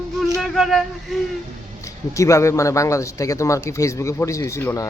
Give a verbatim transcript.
কিভাবে মানে বাংলাদেশ থেকে তোমার কি ফেসবুকে পরিচয় ছিল না?